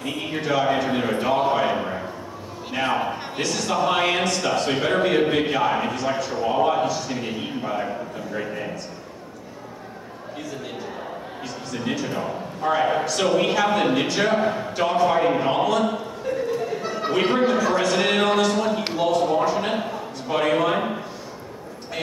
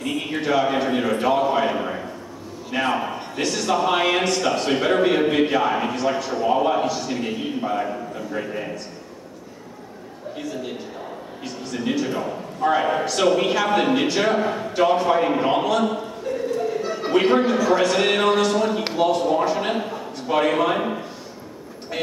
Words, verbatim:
Sneaking your dog entered into a dog fighting ring. Now, this is the high-end stuff, so you better be a big guy. I mean, if he's like a Chihuahua, he's just going to get eaten by like, them Great Danes. He's a ninja dog. He's, he's a ninja dog. All right, so we have the ninja dog fighting gauntlet. We bring the president in on this one. He loves watching it. He's a buddy of mine.